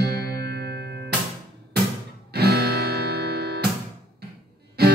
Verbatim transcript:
(no speech)